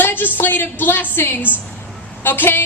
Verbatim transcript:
legislative blessings, okay?